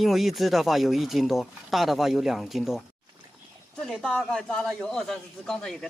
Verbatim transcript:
因为一只的话有一斤多，大的话有两斤多。这里大概扎了有二三十只，刚才也给。